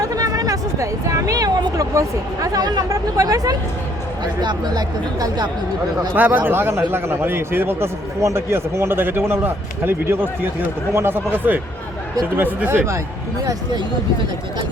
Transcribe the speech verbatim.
প্রথমে আমার মেসেজ দেয় যে আমি অমুক লোক বলছি। আচ্ছা আমার নাম্বার আপনি কই পাইছেন? আজকে আপনি লাইকতেছেন, কালকে আপনি ভাই বাদ লাগা না লাগা না মানে সেই বলতাছে ফোনটা কি আছে, ফোনটা দেখাতে না আমরা খালি ভিডিও করছি, ঠিক আছে? ফোন আছে আপনার কাছে? সেটা মেসেজ দিছে ভাই, তুমি আজকে ইমেল দিতে যাচ্ছে।